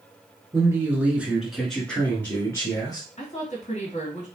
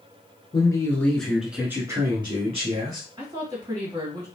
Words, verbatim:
When do you leave here to catch your train, Jude? She asked. I thought the pretty bird would